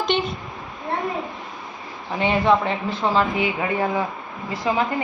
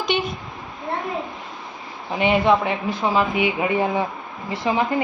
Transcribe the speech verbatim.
અને જો આપણે મિશોમાંથી ઘડિયાળ મિશોમાંથી